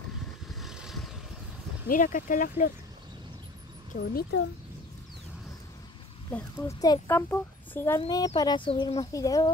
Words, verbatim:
Mira, acá está la flor. Qué bonito. ¿Les gusta el campo? Síganme para subir más videos.